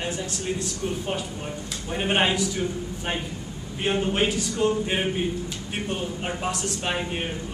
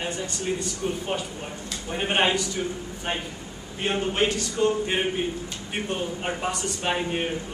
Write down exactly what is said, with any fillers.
I was actually the school first boy. Whenever I used to like be on the way to school, there would be people or buses by near